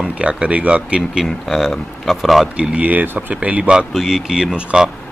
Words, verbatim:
क्या करेगा, किन किन अफराद के लिए है। सबसे पहली बात तो ये कि ये नुस्खा